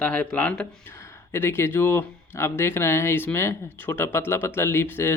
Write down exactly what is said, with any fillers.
सकता है प्लांट। ये देखिए जो आप देख रहे हैं इसमें छोटा पतला पतला लीफ से